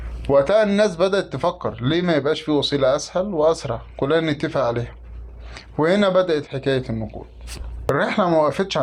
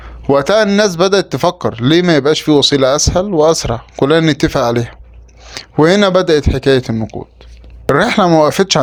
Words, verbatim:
وقتها الناس بدأت تفكر ليه ما يبقاش في وسيلة أسهل وأسرع كلنا نتفق عليها، وهنا بدأت حكاية النقود. الرحلة ما وقفتش